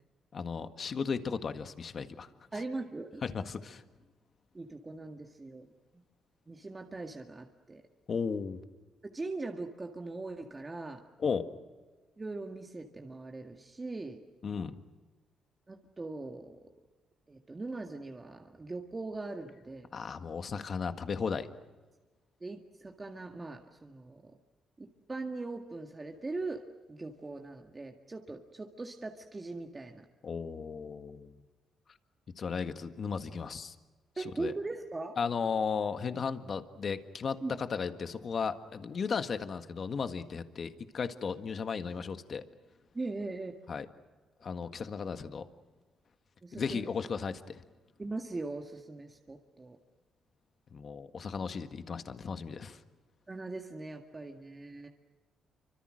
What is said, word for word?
あの、仕事で行ったことあります、三島駅は。あります。あります。いいとこなんですよ。三島大社があって。おお。神社仏閣も多いから、おお。いろいろ見せて回れるし、うん。あと、えっと、沼津には漁港があるので、ああ、もうお魚食べ放題。で、い魚、まあ、その、一般にオープンされてる漁港なので、ちょっと、ちょっとした築地みたいな。おお。実は来月、沼津行きます。え、仕事で。本当ですか？あのーヘッドハンターで決まった方がいて、そこが、えっと U ターンしたい方なんですけど、沼津に行ってやって、一回ちょっと入社前に飲みましょうっつって、ええ、ええ、はい。あの、気さくな方なんですけど、ぜひおおすすめ越しくださいっつって、いますよ、おすすめスポット。もう、お魚を教えて言ってましたんで、楽しみです。魚ですね、やっぱりね。